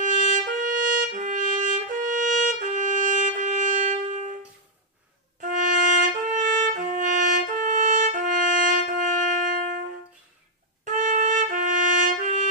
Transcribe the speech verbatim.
(no speech)